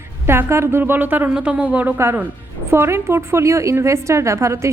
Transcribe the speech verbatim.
টাকার দুর্বলতার অন্যতম বড় কারণ ফরেন পোর্টফোলিও ইনভেস্টররা ভারতে